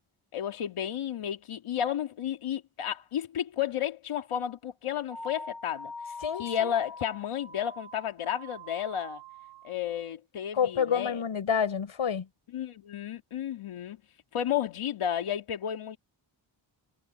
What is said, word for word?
Eu achei bem meio que. E ela não. E, e, a- explicou direitinho a forma do porquê ela não foi afetada. Sim, Que sim. ela, que a mãe dela, quando tava grávida dela, é, Co- teve, Pegou uma né? imunidade, não foi? Uhum, uhum. Foi mordida e aí pegou imunidade.